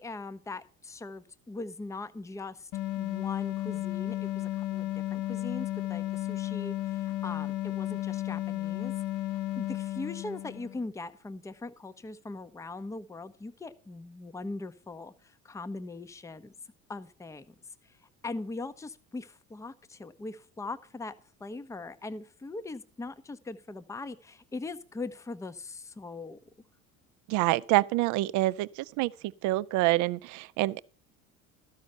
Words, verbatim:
um, that served was not just one cuisine. It was a couple of different cuisines with like the sushi. Um, it wasn't just Japanese. The fusions that you can get from different cultures from around the world, you get wonderful combinations of things. And we all just, we flock to it. We flock for that flavor. And food is not just good for the body, it is good for the soul. Yeah, it definitely is. It just makes you feel good and and